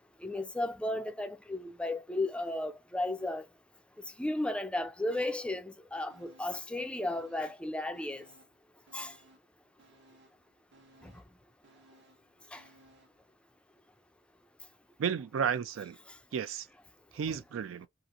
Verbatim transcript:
In a Subburned Country by Bill uh, Bryson. His humor and observations about Australia were hilarious. Bill Bryanson. Yes, he's brilliant.